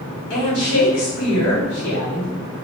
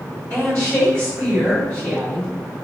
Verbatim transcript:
And Shakespeare, she added,